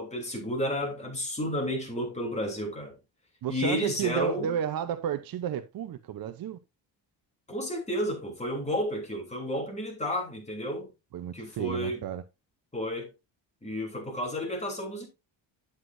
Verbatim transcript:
O Pedro segundo era absurdamente louco pelo Brasil, cara. Você e acha eles que deu, eram. deu errado a partir da República, o Brasil? Com certeza, pô. Foi um golpe aquilo. Foi um golpe militar, entendeu? Foi muito Que feio, né, foi. cara? Foi. E foi por causa da libertação dos